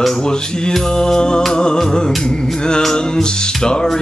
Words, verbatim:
I was young and starry